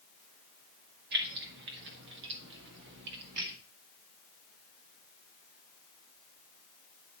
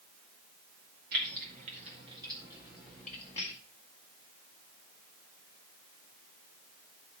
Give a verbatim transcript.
(no speech)